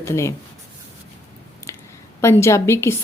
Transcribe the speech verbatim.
ਨੇ। ਪੰਜਾਬੀ ਕਿੱਸਾ